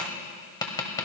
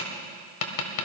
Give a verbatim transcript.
(no speech)